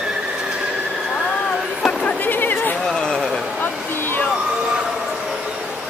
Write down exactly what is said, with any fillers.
Ah, mi fa cadere! Ah. Oddio!